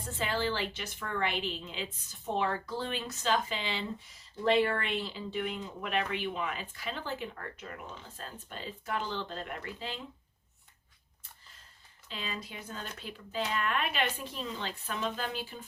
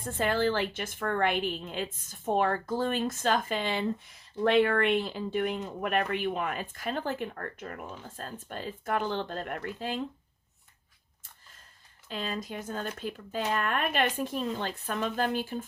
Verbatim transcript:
necessarily like just for writing. It's for gluing stuff in, layering, and doing whatever you want. It's kind of like an art journal in a sense, but it's got a little bit of everything. And here's another paper bag. I was thinking like some of them you can